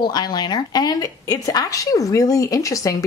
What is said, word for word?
eyeliner, and it's actually really interesting